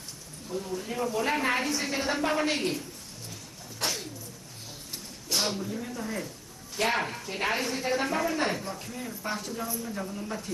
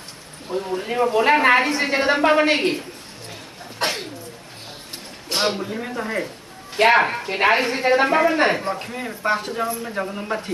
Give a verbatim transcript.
कोई मुरली में बोला नारी से जगदम्बा बनेगी? मुरली में तो है क्या कि नारी से जगदम्बा बनना है? लक्ष्मी पांच जन्म में जगदम्बा थी।